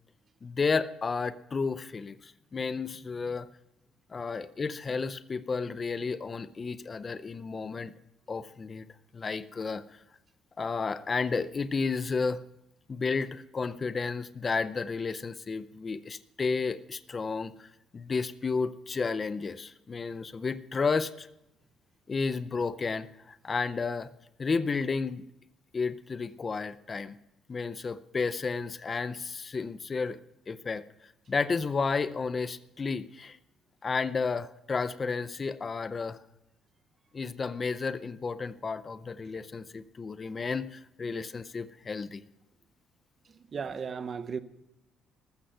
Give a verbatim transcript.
There are true feelings. Means uh, uh, it helps people really on each other in moment of need. Like uh, uh, and it is uh, built confidence that the relationship we stay strong, dispute challenges. Means we trust is broken and uh, rebuilding it require time means uh, patience and sincere effect. That is why honestly and uh, transparency are uh, is the major important part of the relationship to remain relationship healthy. Yeah, yeah, I'm agree.